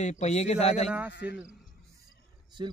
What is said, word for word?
पहिए के साथ सील